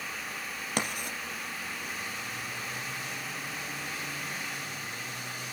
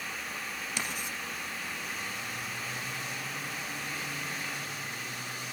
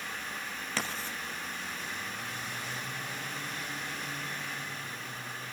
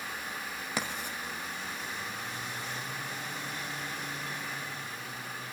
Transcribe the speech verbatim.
(no speech)